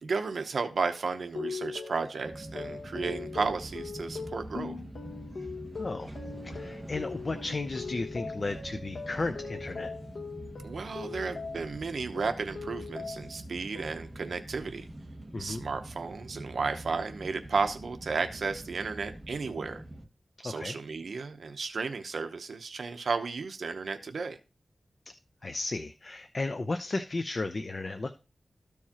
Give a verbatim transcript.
Governments help by funding research projects and creating policies to support growth. Oh, and what changes do you think led to the current internet? Well, there have been many rapid improvements in speed and connectivity. Hmm. Smartphones and Wi Fi made it possible to access the internet anywhere. Social Okay, media and streaming services changed how we use the internet today. I see. And what's the future of the internet look?